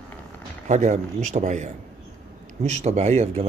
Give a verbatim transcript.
حاجة مش طبيعية، مش طبيعية في جمال